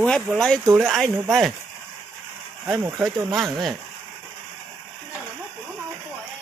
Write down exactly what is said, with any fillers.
Hết vừa lấy tủ lấy ai nữa bay, ai một khơi cho nó này.